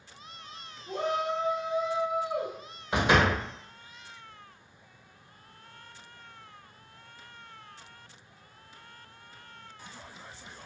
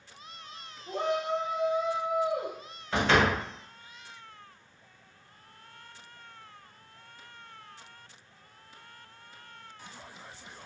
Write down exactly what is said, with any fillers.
(no speech)